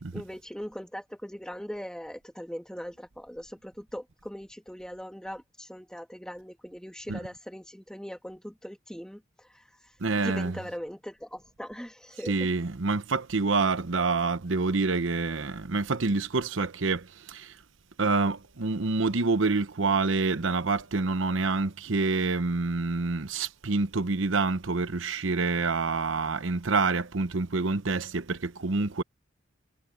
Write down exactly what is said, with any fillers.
Invece in un contesto così grande è totalmente un'altra cosa, soprattutto come dici tu lì a Londra ci sono teatri grandi, quindi riuscire ad essere in sintonia con tutto il team eh, diventa veramente tosta. Sì, ma infatti guarda, devo dire che... Ma infatti il discorso è che uh, un, un motivo per il quale da una parte non ho neanche mh, spinto più di tanto per riuscire a entrare appunto in quei contesti è perché comunque